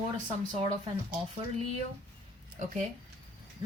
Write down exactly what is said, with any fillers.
For some sort of an offer, Leo. Okay.